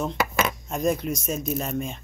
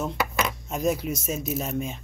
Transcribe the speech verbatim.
avec le sel de la mer.